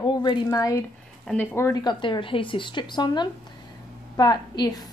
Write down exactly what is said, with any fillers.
already made and they've already got their adhesive strips on them. But if